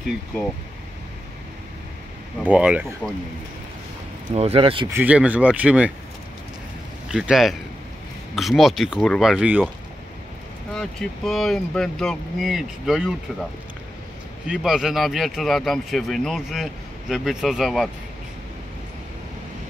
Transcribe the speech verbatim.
Tylko bo ale spokojnie. No zaraz się przyjdziemy, zobaczymy, czy te grzmoty kurwa żyją. Ja ci powiem, będą gnić do jutra. Chyba że na wieczór Adam się wynurzy, żeby co załatwić.